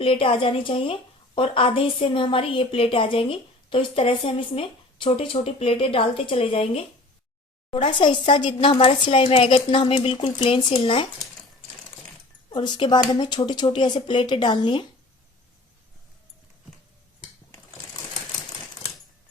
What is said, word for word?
प्लेटें आ जानी चाहिए और आधे हिस्से में हमारी ये प्लेटें आ जाएंगी। तो इस तरह से हम इसमें छोटी छोटी प्लेटें डालते चले जाएंगे। थोड़ा सा हिस्सा जितना हमारा सिलाई में आएगा इतना हमें बिल्कुल प्लेन सिलना है और उसके बाद हमें छोटी छोटी ऐसे प्लेटें डालनी है।